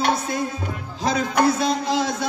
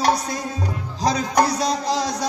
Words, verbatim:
से हर फिजा आजा